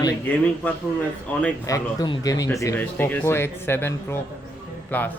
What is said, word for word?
মানে gaming performance অনেক ভালো, একদম gaming device. Poco x seven pro plus